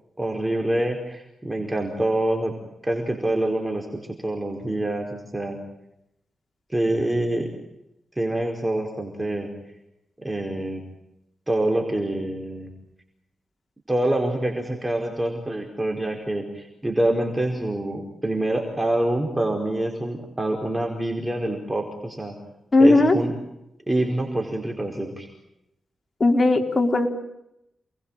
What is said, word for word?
horrible, me encantó, o sea, casi que todo el álbum me lo escucho todos los días, o sea, sí, sí me gustó bastante eh, todo lo que, toda la música que ha sacado de toda su trayectoria, que literalmente su primer álbum para mí es un, al- una biblia del pop, o sea, es Ujú, un himno por siempre y para siempre. sí, concuerdo.